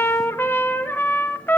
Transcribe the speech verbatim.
(no speech)